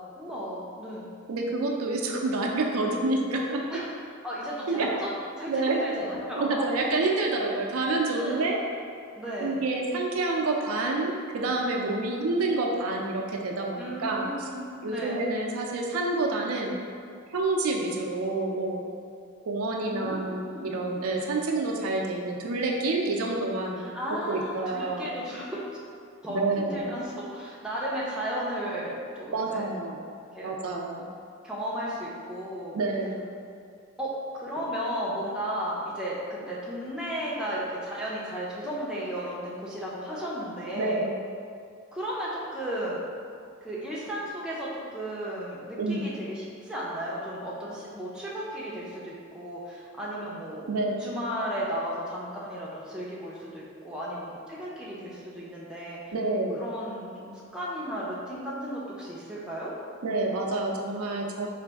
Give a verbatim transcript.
우와. 네. 근데 그것도 이제 좀 나이가 더 드니까 아 이제 또 이게 점점 살짝 네. 힘들잖아요. 맞아요. 약간 힘들더라고요. 가면 좋은데 네. 이게 상쾌한 거 반 그다음에 몸이 힘든 거 반 이렇게 되다 보니까 음. 네. 요즘에는 사실 산보다는 평지 위주로 뭐 공원이나 이런 데 산책로 잘 돼 있는 둘레길 이 정도만 걷고 아 있어요. 둘레길도 좀 덜 네. 힘들면서 나름의 자연을 또 이제 맞아요. 이렇게 맞아요. 경험할 수 있고. 네. 어 그러면 뭔가 이제 근데 동네가 이렇게 자연이 잘 조성되어 있는 곳이라고 하셨는데 네. 그러면 쪼끔 그 일상 속에서 쪼끔 느끼기 음. 되게 쉽지 않나요? 좀 어떤 시 뭐 출근길이 될 수도 있고 아니면 뭐 네. 주말에 나와서 잠깐이라도 즐기고 올 수도 있고 아니면 뭐 퇴근길이 될 수도 있는데 네. 그런 좀 습관이나 루틴 같은 것도 혹시 있을까요? 네 맞아요. 정말 저